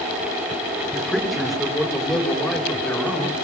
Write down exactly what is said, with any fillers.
the creatures that want to live a life of their own